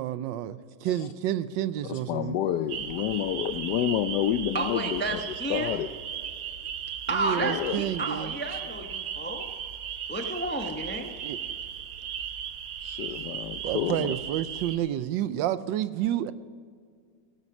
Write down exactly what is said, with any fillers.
Oh no, Ken, Ken, Ken just That's my boy, Remo. Remo, no, we've been oh, in this since started. Oh, that's Ken, Ken. Oh, yeah, I know you, folks. What you want, gang? Shit, man. I'm probably the first two niggas. You, y'all three, you.